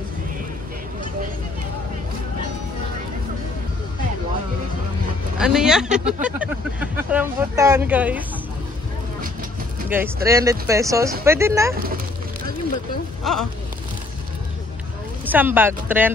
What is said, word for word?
Ano yan? Rambutan, guys. Guys, three hundred pesos. Pwede na. Ano ba ito? Oo. Isang bag, three hundred.